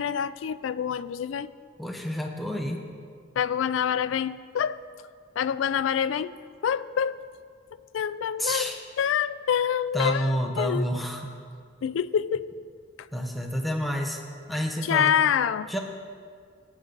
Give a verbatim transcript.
Pega aqui, pega o ônibus e vem. Poxa, já tô aí. Pega o Guanabara e vem. Pega o Guanabara e vem. Tá bom, tá bom. Tá certo, até mais. A gente se fala. Tchau. Tchau.